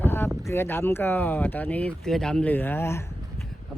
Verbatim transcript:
ครับเกลือดำก็ตอนนี้เกลือดำเหลือประ